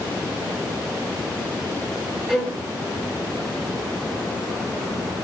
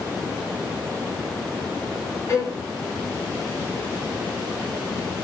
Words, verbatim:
(no speech)